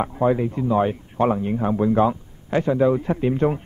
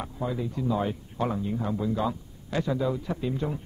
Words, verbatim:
海里之內可能影響本港。喺上晝七點鐘，